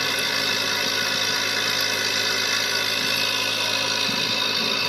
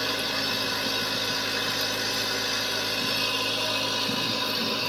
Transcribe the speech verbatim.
(no speech)